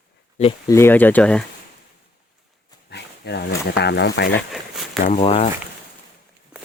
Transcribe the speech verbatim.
เลี้ยเลี้ยวจ่อยๆฮะเดี๋ยวเราเนี่ยจะตามน้องไปนะน้องบอกว่า